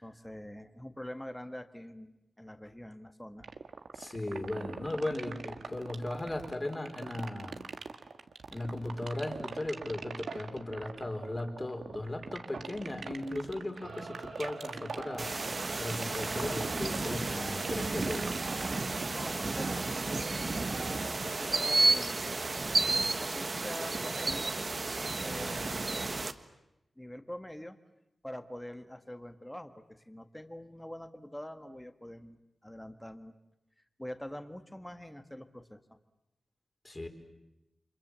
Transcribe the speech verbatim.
Entonces, es un problema grande aquí en, en la región, en la zona. Sí, bueno, no, bueno, y con lo que vas a gastar en la, en la, en la computadora de escritorio, creo que te puedes comprar hasta dos laptops, dos laptops pequeñas, e incluso yo creo que si tú puedes alcanzar para, para comprarte los laptops. Nivel promedio para poder hacer buen trabajo, porque si no tengo una buena computadora no voy a poder adelantar, voy a tardar mucho más en hacer los procesos. Sí.